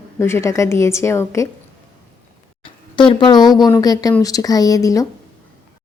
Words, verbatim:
দুশো টাকা দিয়েছে ওকে। তো এরপর ও বনুকে একটা মিষ্টি খাইয়ে দিল।